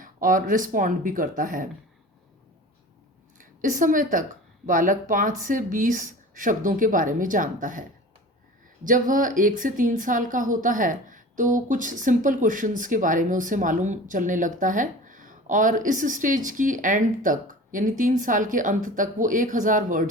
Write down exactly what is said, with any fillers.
और रिस्पॉन्ड भी करता है। इस समय तक बालक पाँच से बीस शब्दों के बारे में जानता है। जब वह एक से तीन साल का होता है तो कुछ सिंपल क्वेश्चंस के बारे में उसे मालूम चलने लगता है और इस स्टेज की एंड तक यानी तीन साल के अंत तक वो एक हज़ार वर्ड